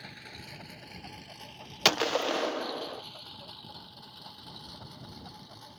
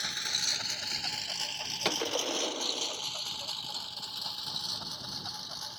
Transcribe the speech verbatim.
(no speech)